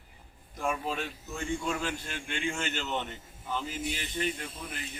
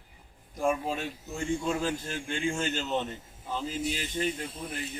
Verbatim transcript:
তারপরে তৈরি করবেন, সে দেরি হয়ে যাবে অনেক। আমি নিয়ে এসেই দেখুন এই যে